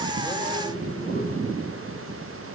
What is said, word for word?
(no speech)